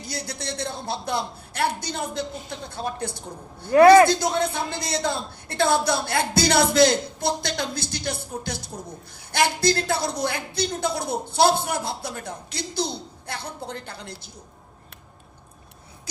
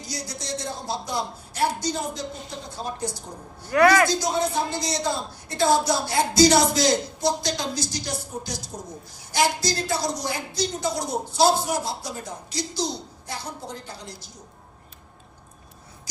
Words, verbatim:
গিয়ে যেতে যেতে এরকম ভাবতাম একদিন আসবে প্রত্যেকটা খাবার টেস্ট করবো, মিষ্টির দোকানের সামনে দিয়ে যেতাম, এটা ভাবতাম একদিন আসবে প্রত্যেকটা মিষ্টি টেস্ট টেস্ট করবো, একদিন এটা করবো, একদিন ওটা করবো, সব সময় ভাবতাম এটা। কিন্তু এখন পকেটে টাকা নেই, জিরো।